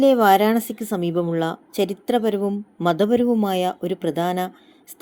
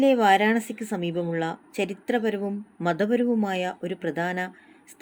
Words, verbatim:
വാരാണസിക്ക് സമീപമുള്ള ചരിത്രപരവും മതപരവുമായ ഒരു പ്രധാന